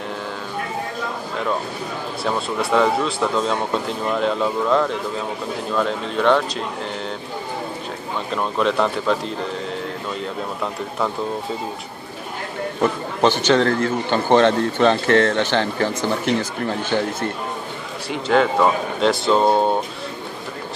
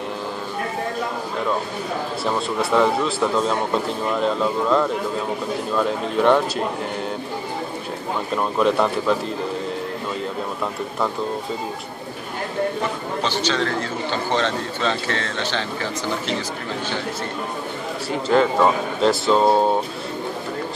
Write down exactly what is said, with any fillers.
però siamo sulla strada giusta, dobbiamo continuare a lavorare, dobbiamo continuare a migliorarci, e, cioè, mancano ancora tante partite e noi abbiamo tante, tanto fiducia. Può succedere di tutto ancora, addirittura anche la Champions, Marquinhos prima diceva di sì. Sì, certo, adesso